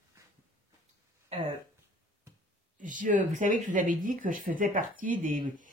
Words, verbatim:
Euh, je, vous savez que je vous avais dit que je faisais partie des,